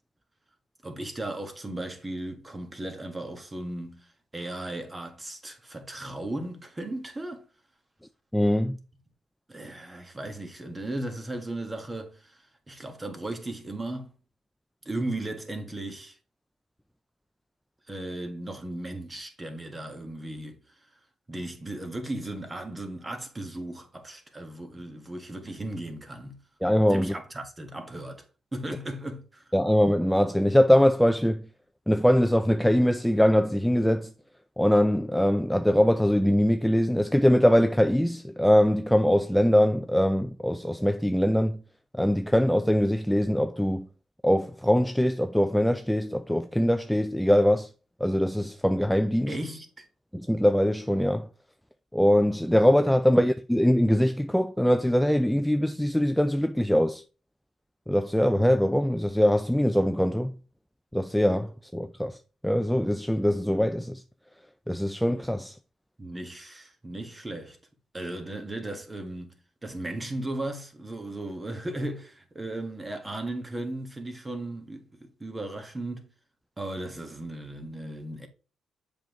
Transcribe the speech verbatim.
Ob ich da auch zum Beispiel komplett einfach auf so einen A I-Arzt vertrauen könnte? Mhm. Äh, Ich weiß nicht. ne, Das ist halt so eine Sache. Ich glaube, da bräuchte ich immer irgendwie letztendlich äh, noch einen Mensch, der mir da irgendwie, den ich be- wirklich so einen, Ar- so einen Arztbesuch, abst äh, wo, äh, wo ich wirklich hingehen kann, Ja, der einmal, mich abtastet, abhört. ja, einmal mit einem Arzt reden. Ich hatte damals zum Beispiel, eine Freundin ist auf eine K I-Messe gegangen, hat sich hingesetzt und dann ähm, hat der Roboter so die Mimik gelesen. Es gibt ja mittlerweile K Is, ähm, die kommen aus Ländern, ähm, aus, aus mächtigen Ländern. Ähm, die können aus deinem Gesicht lesen, ob du auf Frauen stehst, ob du auf Männer stehst, ob du auf Kinder stehst, egal was. Also das ist vom Geheimdienst. Echt? Jetzt mittlerweile schon, ja. Und der Roboter hat dann bei ihr in, in Gesicht geguckt und dann hat sie gesagt, hey, du, irgendwie bist, siehst du diese ganz so glücklich aus. Da sagt sie, ja, aber hä, warum? Ich sag, ja, hast du Minus auf dem Konto? Sagt sie, ja. Ich so, oh, krass. Ja, so, das ist schon, das ist, so weit ist es. Das ist schon krass. Nicht, nicht schlecht. Also, ne, ne, dass, ähm, dass Menschen sowas so, so ähm, erahnen können, finde ich schon ü- überraschend. Aber das ist eine, eine,